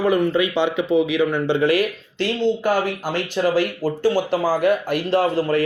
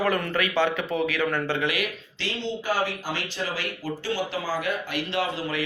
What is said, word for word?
ஒன்றை பார்க்க போகிறோம் நண்பர்களே. திமுகவின் அமைச்சரவை ஒட்டுமொத்தமாக ஐந்தாவது முறை